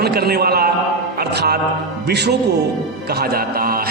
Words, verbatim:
करने वाला अर्थात विष्णु को कहा जाता है।